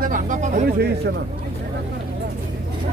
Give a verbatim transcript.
내가 안 갚아. 아무리 죄 있잖아.